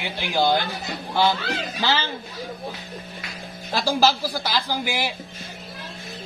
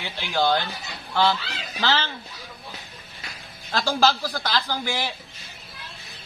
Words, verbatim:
Ayun. Um, Mang! Atong bag ko sa taas, Mang Be.